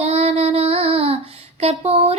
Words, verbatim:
கற்பூர